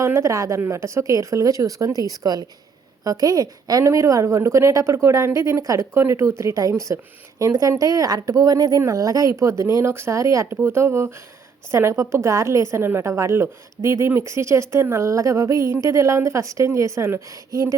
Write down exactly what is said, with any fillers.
ఉన్నది రాదనమాట. సో కేర్ఫుల్గా చూసుకొని తీసుకోవాలి. ఓకే. అండ్ మీరు వండుకునేటప్పుడు కూడా అండి దీన్ని కడుక్కోండి టూ త్రీ టైమ్స్. ఎందుకంటే అరటిపువ్వు అనేది నల్లగా అయిపోద్ది. నేను ఒకసారి అరటిపువ్వుతో శనగపప్పు గారెలు వేసాను అనమాట, వడలు. ఇది మిక్సీ చేస్తే నల్లగా, బాబా ఏంటిది ఎలా ఉంది, ఫస్ట్ టైం చేశాను, ఏంటి